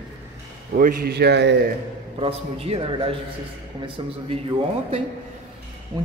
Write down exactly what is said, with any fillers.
Hoje já é próximo dia, na verdade começamos o vídeo ontem.